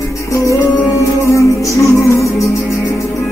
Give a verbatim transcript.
Oh, I'm true.